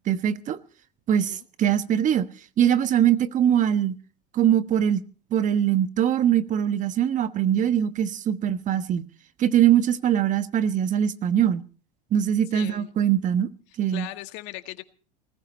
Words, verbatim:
defecto, pues quedas perdido. Y ella pues obviamente como al, como por el, por el entorno y por obligación lo aprendió y dijo que es súper fácil, que tiene muchas palabras parecidas al español. No sé si te has dado Sí, cuenta, ¿no? Que claro, es que mira que yo